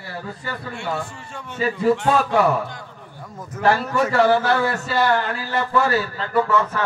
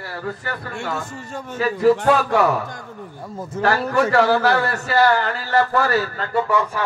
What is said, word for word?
ऋष्यशृंग से युवक जरदा वेश्या आनिला परे ताको वर्षा